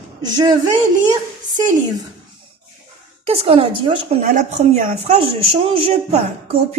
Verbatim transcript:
Je vais lire ces livres. Qu'est-ce qu'on a dit? La première phrase, je change pas. Copie.